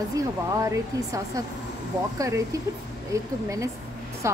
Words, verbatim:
ताज़ी हवा आ रही थी, साथ साथ वॉक कर रही थी। फिर एक मैंने